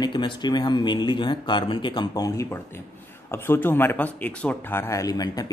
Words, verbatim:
Chemistry में हम mainly जो है कार्बन के कंपाउंड ही पढ़ते हैं। अब सोचो हमारे पास एक सौ अठारह एलिमेंट हैं